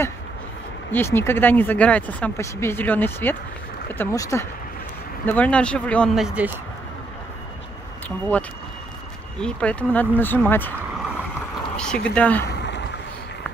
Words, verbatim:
Здесь никогда не загорается сам по себе зеленый свет, потому что довольно оживленно здесь. Вот. И поэтому надо нажимать всегда.